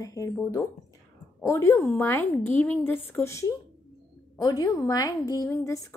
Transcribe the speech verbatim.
ಹೇಳ್ಬೋದು. Would you mind giving this ಖುಷಿ? Would you mind giving this